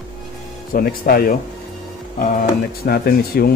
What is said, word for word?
So next tayo, uh, next natin is yung